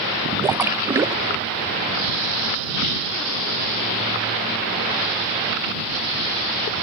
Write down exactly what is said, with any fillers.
(no speech)